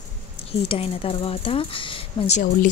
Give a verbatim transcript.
heat అయిన తర్వాత మంచిగా ఉల్లి